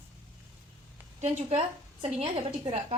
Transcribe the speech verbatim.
Dan juga sendinya dapat digerakkan